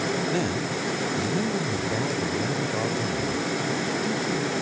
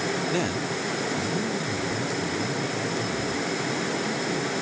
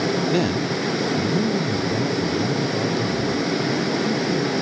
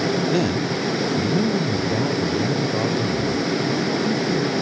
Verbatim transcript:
Then, remove the fat and let it all dry.